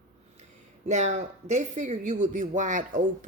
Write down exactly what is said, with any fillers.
Now, they figured you would be wide open